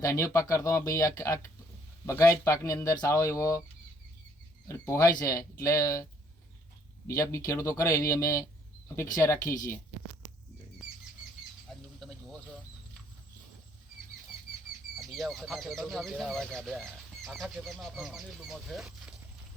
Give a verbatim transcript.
ધાન્ય પાક કરતા ભાઈ આ બગાયત પાકની અંદર સારો એવો પોહાય છે, એટલે બીજા બી ખેડૂતો કરે એવી અમે અપેક્ષા રાખીએ છીએ. આજનું તમે જુઓ છો બીજા વખત આખા ખેતરમાં આપણો પાણી ડૂબો છે.